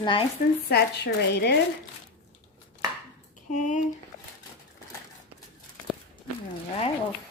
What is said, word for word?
Nice and saturated. Okay. All right, we'll